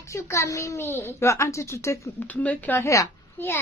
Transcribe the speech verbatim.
You got me. Your auntie to take to make your hair. Yeah.